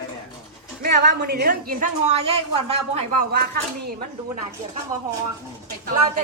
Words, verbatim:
แม่ว่ามื้อนี้เรื่องกินทั้งหอยายอ้วนว่าบ่ให้เว้าว่าคำนี้มันดูน่าเกลียดคำว่าหอเราจะ